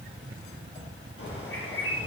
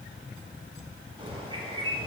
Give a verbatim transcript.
(no speech)